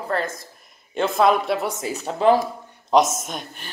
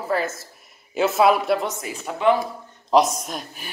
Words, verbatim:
converso, eu falo pra vocês, tá bom? Nossa,